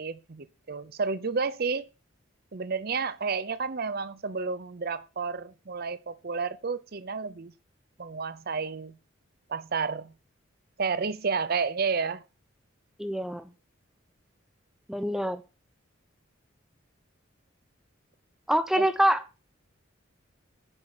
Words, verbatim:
gitu. Seru juga sih. Sebenarnya kayaknya kan memang sebelum drakor mulai populer tuh Cina lebih menguasai pasar series ya kayaknya ya. Iya, benar. Oke deh Kak.